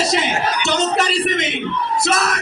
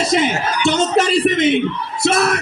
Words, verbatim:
চমৎকার হিসেবে